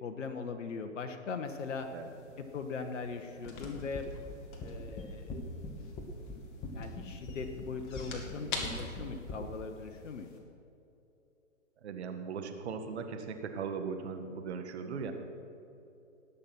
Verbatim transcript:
problem olabiliyor. Başka mesela ne problemler yaşıyordun ve eee, yani şiddetli boyutlara ulaşıyor muydun? Ulaşıyor muydun? Kavgalara dönüşüyor muydu? Evet, yani bulaşık konusunda kesinlikle kavga boyutuna bu dönüşüyordu. Ya